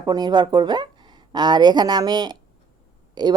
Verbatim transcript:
উপর নির্ভর করবে। আর এখানে আমি